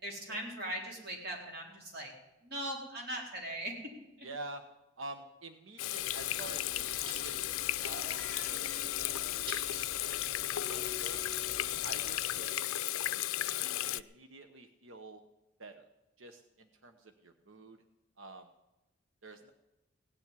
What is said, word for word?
there's times where I just wake up and I'm just like, no, I'm not today. Yeah. Um, immediately I started uh, I immediately feel better, just in terms of your mood. Um, there's